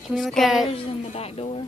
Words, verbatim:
Can we look at in the back door?